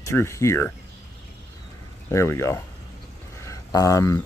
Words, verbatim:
through here. There we go. Um,